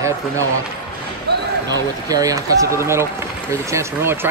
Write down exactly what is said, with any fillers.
Ahead for Noah. Noah with the carry on, cuts it to the middle. Here's the chance for Noah.